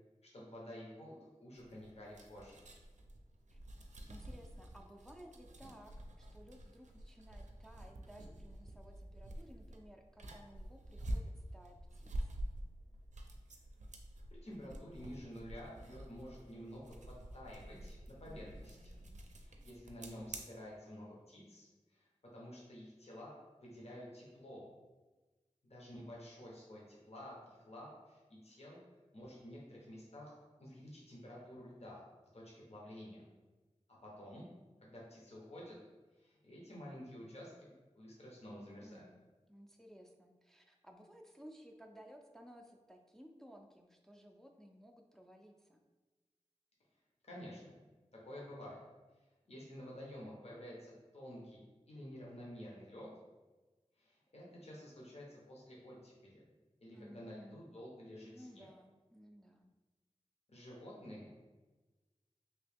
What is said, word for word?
чтобы вода и холод хуже проникали в кожу. Интересно, а бывает ли так, что лед вдруг начинает таять даже при минусовой температуре, например, когда на него приходит стая птиц? При температуре ниже нуля лед может немного подтаивать на поверхности, если на нем собирается много птиц, потому что их тела выделяют тепло. Даже небольшой слой тепла от их лап и тел может в некоторых местах увеличить температуру льда в точке плавления. А потом, когда птицы уходят, эти маленькие участки быстро снова замерзают. Интересно. А бывают случаи, когда лед становится таким тонким, что животные могут провалиться? Конечно, такое бывает. Если на водоемах появляется тонкий или неравномерный лед, это часто случается после оттепели или когда на льду Мгм. долго лежит Ну снег. да, ну да. Животные